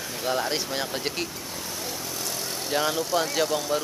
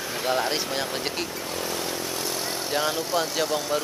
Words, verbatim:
Semoga laris banyak rezeki. Jangan lupa Jabang Baru